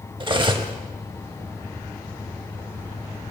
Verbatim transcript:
(no speech)